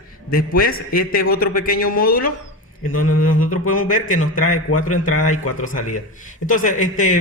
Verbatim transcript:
Después, este es otro pequeño módulo en donde nosotros podemos ver que nos trae cuatro entradas y cuatro salidas. Entonces, este